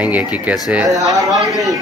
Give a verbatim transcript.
कि कैसे